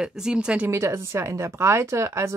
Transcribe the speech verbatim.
sieben Zentimeter ist es ja in der Breite, also